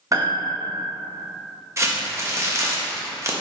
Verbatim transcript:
(no speech)